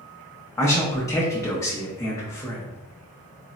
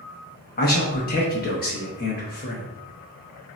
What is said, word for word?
I shall protect Eudoxia and her friend.